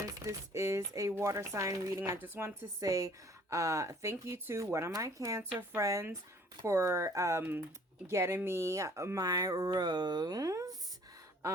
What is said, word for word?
This is a water sign reading. I just want to say uh, thank you to one of my Cancer friends for um, getting me my rose.